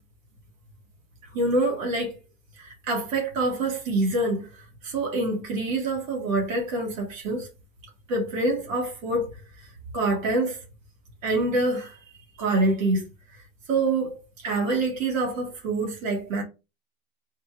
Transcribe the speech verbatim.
you know like effect of a season. So increase of a water consumptions, preference of food cottons, and uh, qualities. So abilities of a fruits like ma-